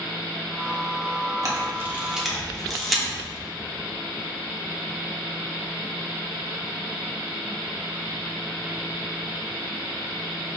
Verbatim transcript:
(no speech)